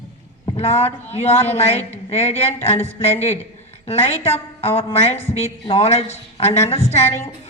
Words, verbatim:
Lord, you are light, radiant and splendid. Light up our minds with knowledge and understanding